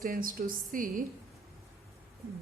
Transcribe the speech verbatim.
tends to C,